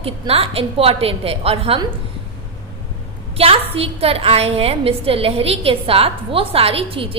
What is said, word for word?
कितना इम्पोर्टेंट है और हम क्या सीख कर आए हैं मिस्टर लहरी के साथ, वो सारी चीजें